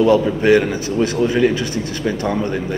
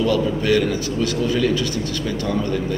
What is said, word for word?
Well prepared, and it's always, always really interesting to spend time with them. They